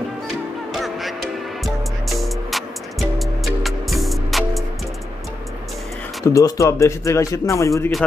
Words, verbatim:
तो दोस्तों आप देख सकते हैं कितना मजबूती के साथ